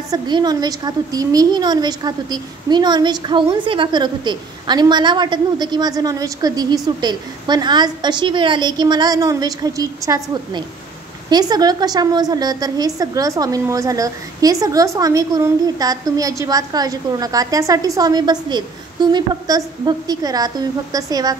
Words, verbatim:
सगळी नॉनव्हेज खात होती, मीही नॉनव्हेज खात होती. मी नॉनव्हेज खाऊन सेवा करत होते आणि मला वाटत नव्हतं की माझं नॉनव्हेज कधीही सुटेल. पण आज अशी वेळ आली की मला नॉनव्हेज खायची इच्छाच होत नाही. हे सगळं कशामुळे झालं तर हे सगळं स्वामींमुळे झालं. हे सगळं स्वामी करून घेतात, तुम्ही अजिबात काळजी करू नका. त्यासाठी स्वामी बसलेत. तुम्ही फक्त भक्ती करा, तुम्ही फक्त सेवा